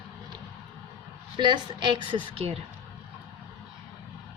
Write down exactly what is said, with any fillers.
plus x square.